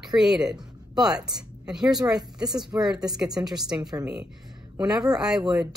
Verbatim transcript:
created. But, and here's where I, this is where this gets interesting for me. Whenever I would